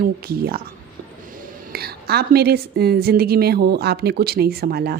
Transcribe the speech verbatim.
क्यों किया? आप मेरे ज़िंदगी में हो, आपने कुछ नहीं संभाला,